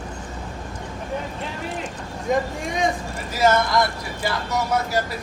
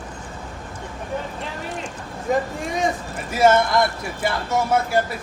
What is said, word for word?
આ તો અમારે